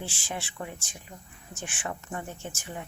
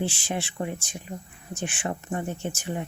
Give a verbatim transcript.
বিশ্বাস করেছিল যে স্বপ্ন দেখেছিল